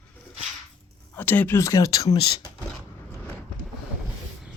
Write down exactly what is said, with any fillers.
Acayip rüzgar çıkmış.